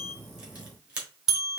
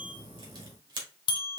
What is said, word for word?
(no speech)